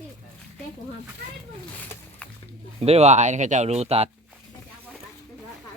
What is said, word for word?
ด้วยว่าไอ้เขาเจ้าดูตัด